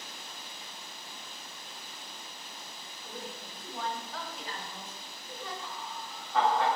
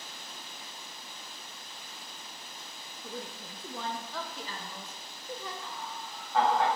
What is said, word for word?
When it came to one of the animals, he had